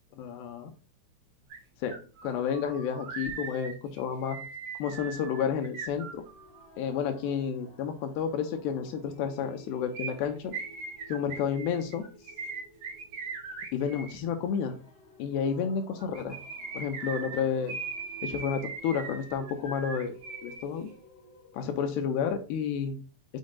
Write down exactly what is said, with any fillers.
Ajá. Sí, cuando vengas y veas aquí cómo es Cochabamba, cómo son esos lugares en el centro. Eh, bueno, aquí te hemos contado, parece que en el centro está esa- ese lugar que es la cancha, que es un mercado inmenso y venden muchísima comida. Y ahí venden cosas raras. Por ejemplo, la otra vez, de hecho fue una tortura cuando estaba un poco malo de- del estómago. Pasé por ese lugar y